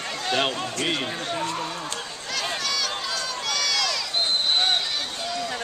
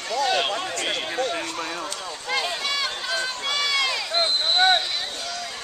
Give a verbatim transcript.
Dalton Key.